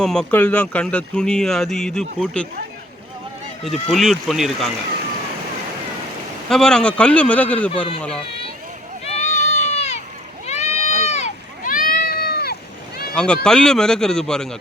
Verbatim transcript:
மக்கள் தான் கண்ட துணி அது இது போட்டு இது பொல்யூட் பண்ணியிருக்காங்க. பாரு அங்கே கல் மிதக்கிறது பாருங்களா. அங்கே கல் மிதக்கிறது பாருங்க.